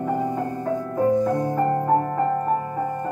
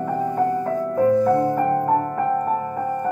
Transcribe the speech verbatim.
(no speech)